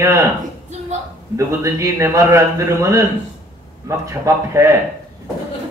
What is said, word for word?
야, 누구든지 내 말을 안 들으면은 막 잡아패.